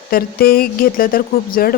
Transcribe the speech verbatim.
तर ते घेतलं तर खूप जड